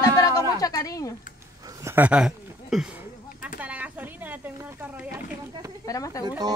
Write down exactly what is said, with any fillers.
Pero con mucho cariño. Hasta la gasolina ya terminó el carro ya. Pero más te gusta.